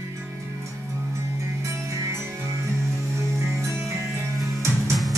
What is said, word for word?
(no speech)